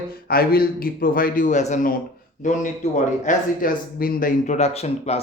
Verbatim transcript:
I will give, provide you as a note. Don't need to worry, as it has been the introduction class.